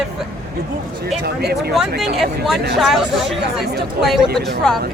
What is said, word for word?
It's one thing if one child chooses to play with the truck